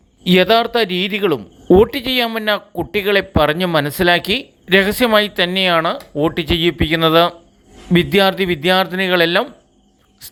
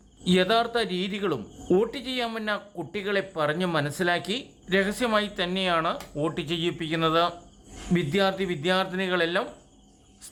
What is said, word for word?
യഥാർത്ഥ രീതികളും വോട്ട് ചെയ്യാമെന്ന കുട്ടികളെ പറഞ്ഞ് മനസ്സിലാക്കി രഹസ്യമായി തന്നെയാണ് വോട്ട് ചെയ്യിപ്പിക്കുന്നത്. വിദ്യാർത്ഥി വിദ്യാർത്ഥിനികളെല്ലാം